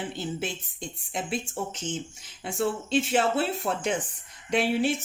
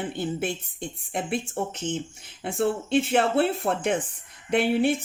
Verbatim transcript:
in bits, it's a bit okay. And so if you are going for this, then you need